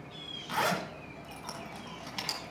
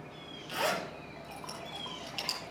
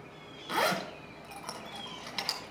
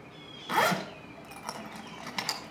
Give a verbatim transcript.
(no speech)